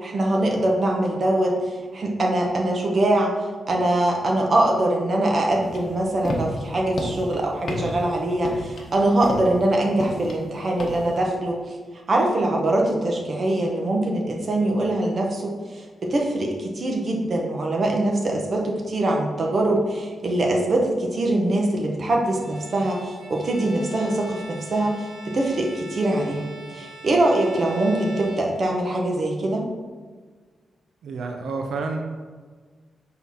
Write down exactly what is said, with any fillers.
احنا هنقدر نعمل دوت، انا انا شجاع، انا انا اقدر ان انا اقدم مثلا لو في حاجه في الشغل او حاجه شغال عليها، انا هقدر ان انا انجح في الامتحان اللي انا داخله. عارف العبارات التشجيعيه اللي ممكن الانسان يقولها لنفسه بتفرق كتير جدا، وعلماء النفس اثبتوا كتير عن التجارب اللي اثبتت كتير الناس اللي بتحدث نفسها وبتدي نفسها ثقه في نفسها بتفرق كتير عليها. ايه رايك لو ممكن تبدا تعمل حاجه زي كده؟ يعني اه فعلا